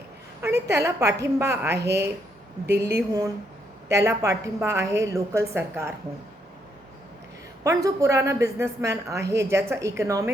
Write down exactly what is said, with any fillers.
आणि त्याला पाठिंबा आहे दिल्लीहून, त्याला पाठिंबा आहे लोकल सरकारहून. पण जो पुराणा बिझनेसमॅन आहे, ज्याचा इकॉनॉमिक